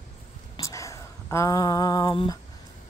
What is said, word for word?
Um,